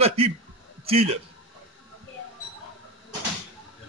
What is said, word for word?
relativ zielig.